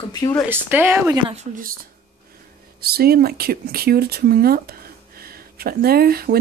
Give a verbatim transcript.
computer is there. We can actually just see it. My computer turning up. It's right there.